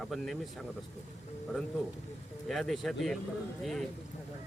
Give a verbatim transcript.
आपण नेहमीच सांगत असतो, परंतु या देशातील जी